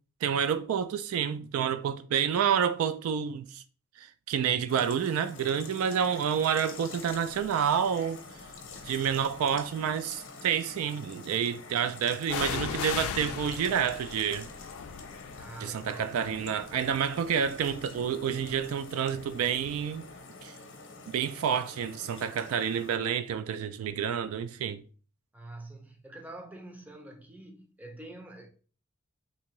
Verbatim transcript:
Tem um aeroporto, sim. Tem um aeroporto bem. Não é um aeroporto que nem de Guarulhos, né? Grande, mas é um, é um aeroporto internacional de menor porte, mas tem sim. E acho que deve, imagino que deva ter voo direto de, de Santa Catarina. Ainda mais porque tem um, t- ho- hoje em dia tem um trânsito bem, bem forte entre Santa Catarina e Belém, tem muita gente migrando, enfim. Ah, sim. É que eu tava pensando aqui, é, tem, um-